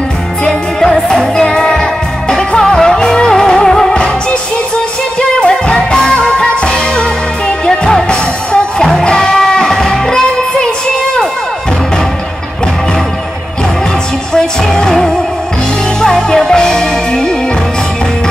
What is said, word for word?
见的思念，不被可有，只是做些对我跳到卡手，你就痛都跳开，连最手，用你一杯酒，你我就变。